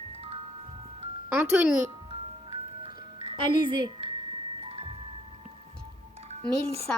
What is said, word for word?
Anthony, Alizé, Mélissa,